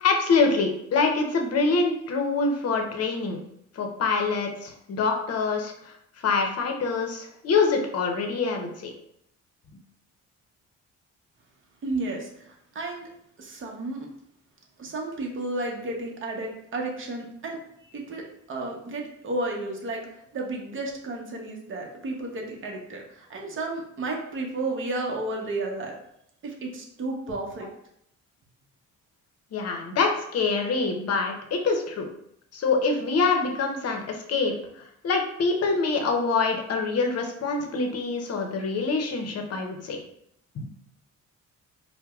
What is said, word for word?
Absolutely, like it's a brilliant tool for training for pilots, doctors, firefighters. Use it already, I would say. Yes, and some some people like getting addic- addiction and it will uh, get overused. Like the biggest concern is that people getting addicted, and some might prefer V R over real life if it's too perfect. Yeah, that's scary, but it is true. So, if V R becomes an escape, like people may avoid a real responsibilities or the relationship, I would say.